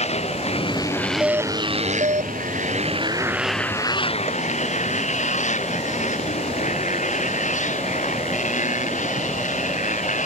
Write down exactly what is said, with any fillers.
(no speech)